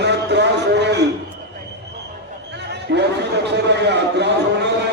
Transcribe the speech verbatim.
त्रास होईल याची दक्षता घ्या. त्रास होणार